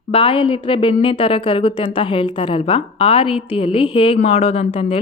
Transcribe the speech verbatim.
ಬಾಯಲ್ಲಿಟ್ಟರೆ ಬೆಣ್ಣೆ ಥರ ಕರಗುತ್ತೆ ಅಂತ ಹೇಳ್ತಾರಲ್ವ, ಆ ರೀತಿಯಲ್ಲಿ ಹೇಗೆ ಮಾಡೋದಂತಂದೇಳಿ